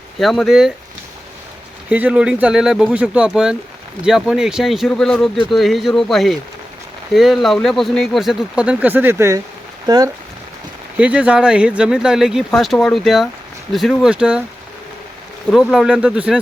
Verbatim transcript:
यामध्ये हे जे लोडिंग चाललेलं आहे बघू शकतो आपण, जे आपण एकशे ऐंशी रुपयाला रोप देतो हे जे रोप आहे हे लावल्यापासून एक वर्षात उत्पादन कसं देतं आहे, तर हे जे झाड आहे हे जमिनीत लागले की फास्ट वाढ होत्या. दुसरी गोष्ट रोप लावल्यानंतर दुसऱ्या